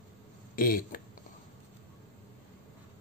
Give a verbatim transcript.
एक